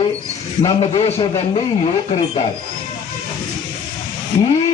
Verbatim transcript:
ನಮ್ಮ ದೇಶದಲ್ಲಿ ಯುವಕರಿದ್ದಾರೆ. ಈ